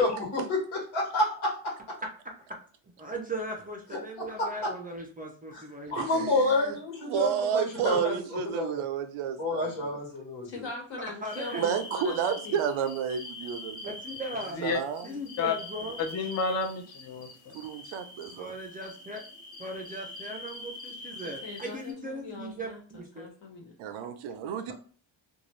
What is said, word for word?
من چرا خوشگله بودم نبردمش پاسپورتی با این من باور نمی‌شد وای پاریس شده بودم آجی اصلا واقعا شهران شده بودم چیکار کنم من کلاپس کردم با این ویدیو دارم از این منم میتونیم تو رومچت بذار خارج از خارج از خیرم گفتش چیزه اگه اینترنت میگم میشه الان که رودی